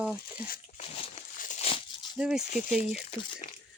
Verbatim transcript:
Дивись, скільки їх тут.